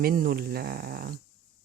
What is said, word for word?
منه